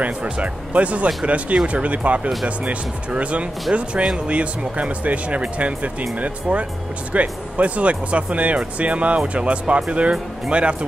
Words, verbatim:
trains for a sec. Places like Kodeshiki, which are a really popular destination for tourism, there's a train that leaves from Okayama Station every ten to fifteen minutes for it, which is great. Places like Osafune or Tsuyama, which are less popular, you might have to